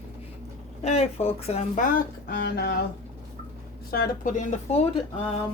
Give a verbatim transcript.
Hey folks, I'm back and I'll start putting the food. Um,